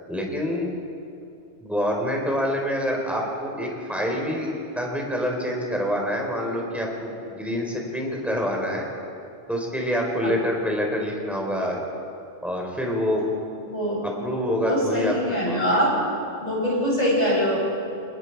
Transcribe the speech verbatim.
लेकिन गवर्नमेंट वाले में अगर आपको एक फाइल भी का भी कलर चेंज करवाना है, मान लो कि आपको ग्रीन से पिंक करवाना है, तो उसके लिए आपको हाँ लेटर पे लेटर लिखना होगा, और फिर वो वो अप्रूव होगा वो तो ही आप सही कर कह रहे हो पाओगे। आप, वो बिल्कुल सही कह रहे हो।